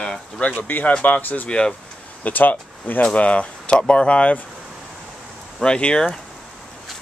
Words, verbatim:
Uh, the regular beehive boxes, we have the top, we have a top bar hive right here.